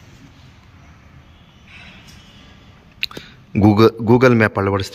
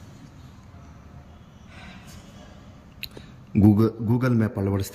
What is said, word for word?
Google Google map ಅಳವಡಿಸ್ತೀವಿ.